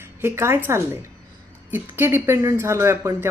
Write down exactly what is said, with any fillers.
हे काय चाललंय? इतके डिपेंडंट झालोय आपण त्या